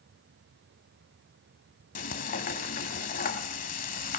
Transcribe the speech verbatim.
(no speech)